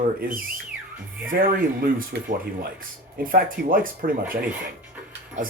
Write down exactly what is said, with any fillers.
is very loose with what he likes. In fact, he likes pretty much anything. As